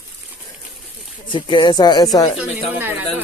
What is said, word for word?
Así que esa, esa...